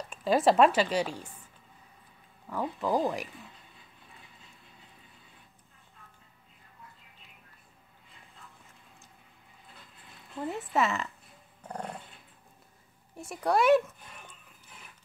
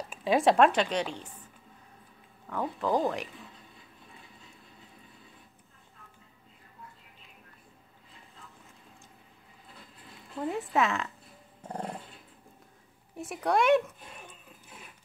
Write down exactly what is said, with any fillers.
There's a bunch of goodies. Oh boy. What is that? Is it good?